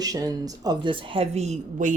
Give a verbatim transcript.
of this heavy weight